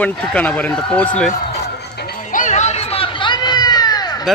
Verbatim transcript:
पण ठिकाणापर्यंत पोहोचलोय।